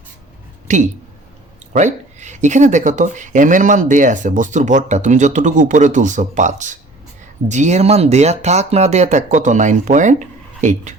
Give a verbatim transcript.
টি, right? এখানে দেখো তো এম এর মান দেয়া আছে, বস্তুর ভরটা তুমি যতটুকু উপরে তুলছো পাঁচ, জি এর মান দেয়া থাক না দেয়া থাক কত, নাইন পয়েন্ট এইট,